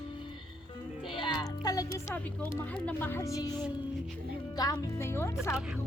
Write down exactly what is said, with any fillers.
Kaya talaga sabi ko, mahal na mahal niya yung, yung gamit na yun. Sabi ko,